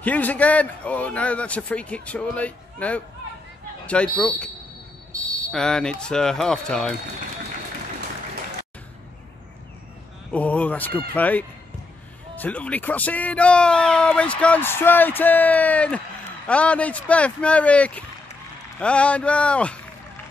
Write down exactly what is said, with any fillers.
Hughes again. Oh no, that's a free kick surely. No. Jade Brooke. And it's uh, half time. Oh, that's good play. It's a lovely cross in. Oh, it's gone straight in. And it's Beth Merrick. And well,